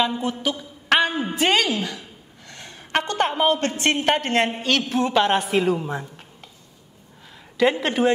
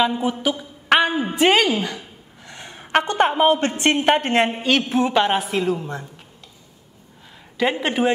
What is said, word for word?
Kutuk anjing. Aku tak mau bercinta dengan ibu para siluman. Dan kedua